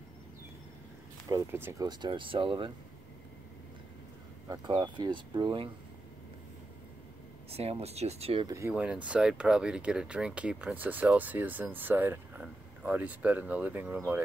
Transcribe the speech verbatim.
Brother Fitz and co-star Sullivan. Our coffee is brewing. Sam was just here, but he went inside probably to get a drinky. Princess Elsie is inside on Audie's bed in the living room out